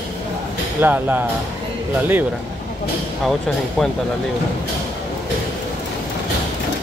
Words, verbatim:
La, la, la libra. A ocho cincuenta la libra.